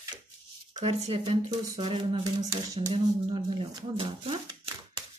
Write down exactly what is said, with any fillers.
Cărțile pentru Soare, Luna, Venus, Ascendentul, Nord, Leon. O dată.